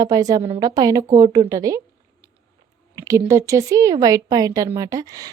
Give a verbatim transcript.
పైజామా అనమాట. పైన కోట్ ఉంటుంది, కింద వచ్చేసి వైట్ పాయింట్ అనమాట.